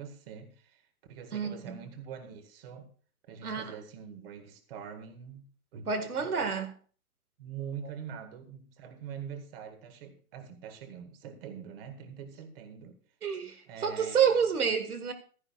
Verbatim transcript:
você, porque eu sei que você é Hum. muito boa nisso, pra gente fazer, Ah. assim, um brainstorming, porque Pode eu tô mandar. muito animado. Sabe que meu aniversário tá che assim, tá chegando, setembro, né, trinta de setembro. Faltam só alguns Eh meses, né?